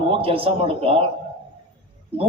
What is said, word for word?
ಹೋಗಿ ಕೆಲಸ ಮಾಡಕ